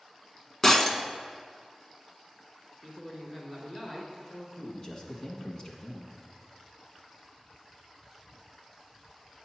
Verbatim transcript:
Itu kan laki-laki atau? Just the thing for Mister Flynn.